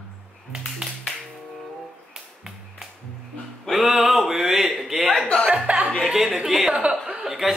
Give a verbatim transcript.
Wait. Oh, wait, wait, again. Again, again, again. You guys